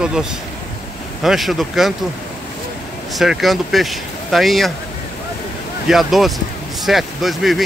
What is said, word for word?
Todos Rancho do Canto, cercando o peixe, tainha, dia doze de sete de dois mil e vinte.